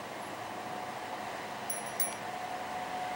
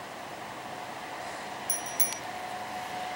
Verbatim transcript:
(no speech)